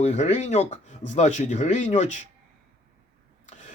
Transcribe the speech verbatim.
Гриньок, значить Гриньоч.